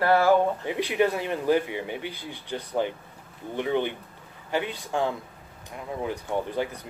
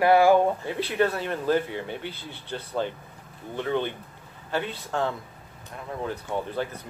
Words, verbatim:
now. Maybe she doesn't even live here. Maybe she's just like literally. Have you? Um, I don't remember what it's called. There's like this